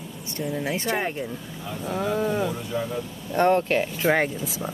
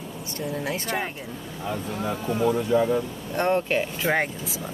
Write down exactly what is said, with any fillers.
He's doing a nice dragon. As in a Komodo dragon. Okay, dragon smoke.